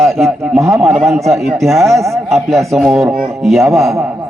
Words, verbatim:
महामानवांचा इतिहास आपल्या समोर यावा।